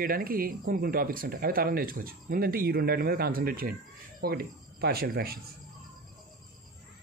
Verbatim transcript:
చేయడానికి కొన్ని కొన్ని టాపిక్స్ ఉంటాయి, అవి తర్వాత నేర్చుకోవచ్చు. ముందంటే ఈ రెండింటి మీద కాన్సన్ట్రేట్ చేయండి. ఒకటి పార్షియల్ ఫ్రాక్షన్స్.